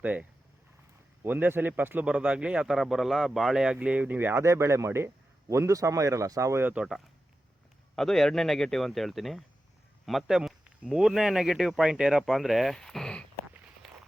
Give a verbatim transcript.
ಬರುತ್ತೆ. ಒಂದೇ ಸಲ ಫಸಲು ಬರೋದಾಗಲಿ ಆ ಥರ ಬರೋಲ್ಲ. ಬಾಳೆ ಆಗಲಿ ನೀವು ಯಾವುದೇ ಬೆಳೆ ಮಾಡಿ ಒಂದು ಸಮ ಇರೋಲ್ಲ ಸಾವಯವ ತೋಟ. ಅದು ಎರಡನೇ ನೆಗೆಟಿವ್ ಅಂತ ಹೇಳ್ತೀನಿ. ಮತ್ತು ಮೂರನೇ ನೆಗೆಟಿವ್ ಪಾಯಿಂಟ್ ಏನಪ್ಪ ಅಂದರೆ,